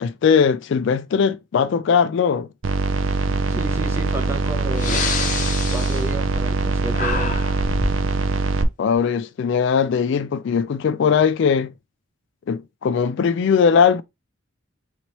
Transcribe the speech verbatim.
Este Silvestre va a tocar, ¿no? Sí, sí, sí, faltan como cuatro días para el concierto de él. Ahora yo sí tenía ganas de ir porque yo escuché por ahí que eh, como un preview del álbum